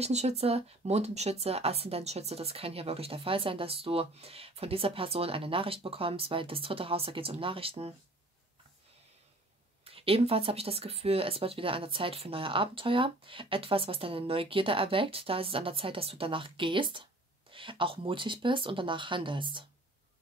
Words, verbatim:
Schütze, Mondschütze, Aszendentschütze, das kann hier wirklich der Fall sein, dass du von dieser Person eine Nachricht bekommst, weil das dritte Haus, da geht es um Nachrichten. Ebenfalls habe ich das Gefühl, es wird wieder an der Zeit für neue Abenteuer. Etwas, was deine Neugierde erweckt. Da ist es an der Zeit, dass du danach gehst, auch mutig bist und danach handelst.